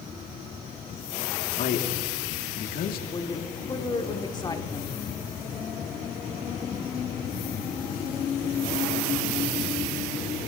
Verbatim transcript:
I... because? Were you quivered with excitement?